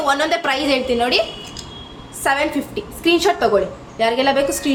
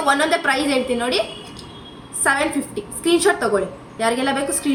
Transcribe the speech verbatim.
ಒಂದೊಂದೇ ಪ್ರೈಸ್ ಹೇಳ್ತೀನಿ ನೋಡಿ. ಸೆವೆನ್ ಫಿಫ್ಟಿ ಸ್ಕ್ರೀನ್ಶಾಟ್ ತೊಗೊಳ್ಳಿ, ಯಾರಿಗೆಲ್ಲ ಬೇಕು ಸ್ಕ್ರೀನ್